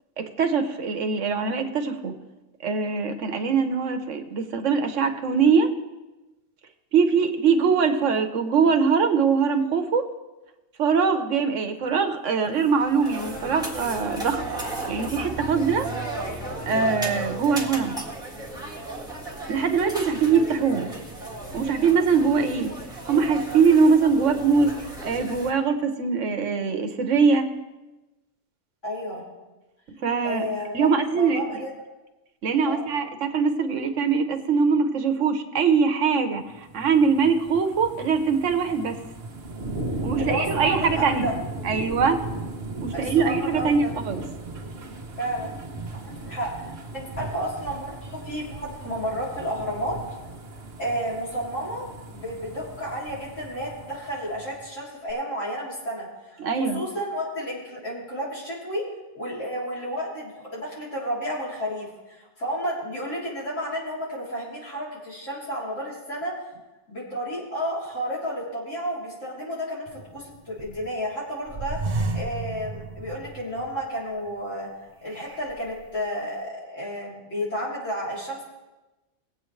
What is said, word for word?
اكتشف ال- ال- العلماء اكتشفوا، آه، كان قال لنا ان هو في- باستخدام الاشعه الكونيه في في في جوه الف- جوه الهرم، جوه هرم خوفو فراغ جام... آه، فراغ آه، غير معلوم، يعني فراغ آه، ضخم، يعني في حته خضراء آه، جوه الهرم لحد دلوقتي مش عارفين يفتحوه، ومش عارفين مثلا جواه ايه. هم حاسين ان هو مثلا جواه كنوز، آه، جواه غرفه سر- آه، آه، سريه. ايوه. آه، فاللي هم مو- اساسا، موضوع مدارس. لان هو اه. ساعة ساعة المستر بيقول لي كان بيقول لك اساسا ان هم ما اكتشفوش اي حاجه عن الملك خوفو غير تمثال واحد بس، ومش اللي هو لاقيين له اي صناعة حاجه تانية. العنبر. ايوه، مش لاقيين له اي حاجه الصناعة تانية العنبر. خالص. فعلا. ح- انت عارفة اصلا برضه في بعض ممرات الاهرامات آه، مصممة ب- بدقة عالية جدا ان هي تدخل اشعة الشمس في ايام معينة من السنة، ايوه، خصوصا وقت الانك- الانقلاب الشتوي وال- والوقت دخلة الربيع والخريف. فهم بيقول لك ان ده معناه ان هم كانوا فاهمين حركة الشمس على مدار السنة بطريقة خارقة للطبيعة، وبيستخدموا ده كمان في الطقوس الت- الدينية. حتى برضه ده بيقول لك ان هم كانوا آه، الحتة اللي كانت آه، آه، بيتعامد ع- الشمس